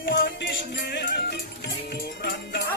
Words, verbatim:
(no speech)